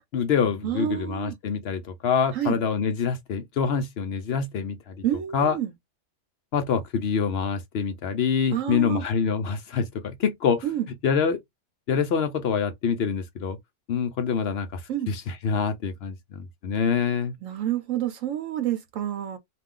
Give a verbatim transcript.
腕をあぐるぐる回しあ、てみたりとか、はい。体をねじらせて上半身をねじらしてみたりうとか、ん。あとは首を回してみたあり、目のあ、周りのマッサージとか、結構うん、やるやれそうなことはやってみてるんですけど、うん、これでまだなんかすうん。っきりしないなっていう感じなんですよね。なるほど、そうですか。